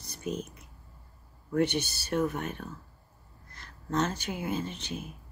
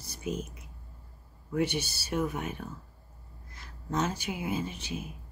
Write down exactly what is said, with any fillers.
speak. Words are so vital. Monitor your energy.